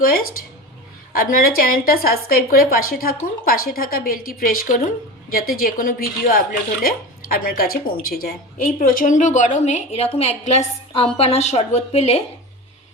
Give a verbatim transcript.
Request আপনারা চ্যানেলটা subscribe করে পাশে থাকুন, পাশে থাকা বেলটি প্রেস করুন যাতে যে কোনো ভিডিও আপলোড হলে আপনার কাছে পৌঁছে যায়। এই প্রচণ্ড গরমে এরকম এক গ্লাস আম পানার শরবত পেলে